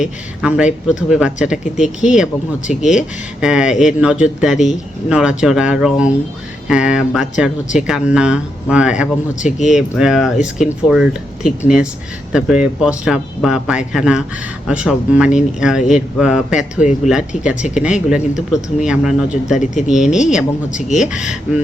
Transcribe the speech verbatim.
আমরা প্রথমে বাচ্চাটাকে দেখি এবং হচ্ছে গিয়ে এর নজরদারি, নড়াচড়া, রং, বাচ্চার হচ্ছে কান্না এবং হচ্ছে গিয়ে স্কিন ফোল্ড থিকনেস, তারপরে প্রস্রাব বা পায়খানা সব মানে এর প্যাথো এগুলা ঠিক আছে কিনা এগুলো কিন্তু প্রথমেই আমরা নজরদারিতে নিয়ে নিই এবং হচ্ছে গিয়ে